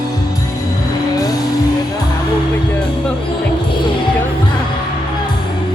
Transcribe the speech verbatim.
เจอเจอหาลูกไม่เจอเด็กสูงเยอะมาก